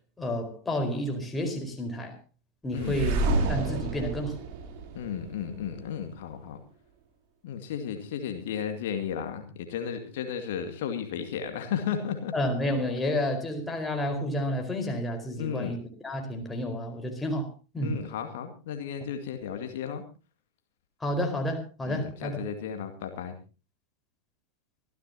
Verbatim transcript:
呃，抱以一种学习的心态，你会让自己变得更好。嗯嗯嗯嗯，好好，嗯，谢谢谢谢你今天的建议啦，也真的是真的是受益匪浅了。呃，没有没有，也就是大家来互相来分享一下自己关于嗯家庭、朋友啊，我觉得挺好。嗯，嗯，好好，那今天就先聊这些喽。好的好的好嗯，的，拜拜。下次再见了，拜拜。